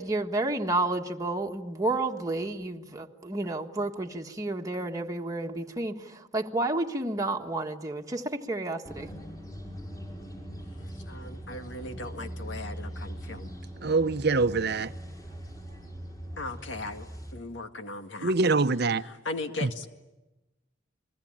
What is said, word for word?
you're very knowledgeable, worldly, you've, uh, you know, brokerages here, there, and everywhere in between. Like, why would you not want to do it? Just out of curiosity. Um, I really don't like the way I look on film. Oh, we get over that. Okay, I'm working on that. We get over that. I need to get...